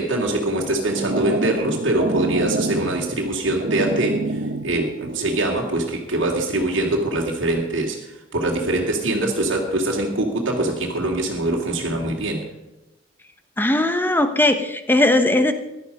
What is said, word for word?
No sé cómo estés pensando venderlos, pero podrías hacer una distribución T A T, eh, se llama, pues que, que vas distribuyendo por las diferentes, por las diferentes tiendas. Tú, estás, tú estás en Cúcuta, pues aquí en Colombia ese modelo funciona muy bien. Ah, ok. Es, es- es